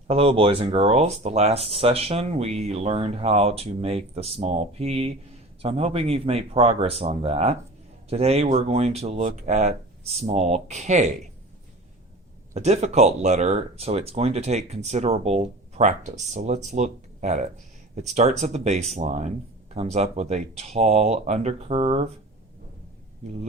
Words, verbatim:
Hello boys and girls. The last session we learned how to make the small p, so I'm hoping you've made progress on that. Today we're going to look at small k. A difficult letter, so it's going to take considerable practice. So let's look at it. It starts at the baseline, comes up with a tall undercurve. You